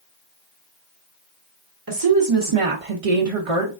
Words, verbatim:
As soon as Miss Mapp had gained her gar-